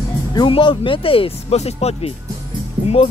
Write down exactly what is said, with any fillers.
E o movimento é esse, vocês podem ver. O movimento